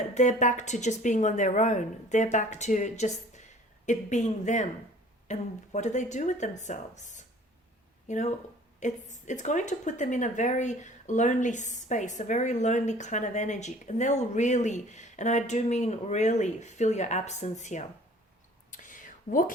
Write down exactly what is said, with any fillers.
they're back to just being on their own. They're back to just it being them. And what do they do with themselves? You know, it's it's going to put them in a very lonely space, a very lonely kind of energy. And they'll really, and I do mean really, feel your absence here. Walking